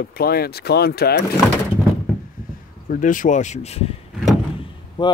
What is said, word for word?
Appliance contact for dishwashers.